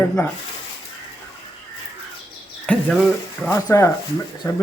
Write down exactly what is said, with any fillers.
జల్ రాష్ట్ర సభ్యులు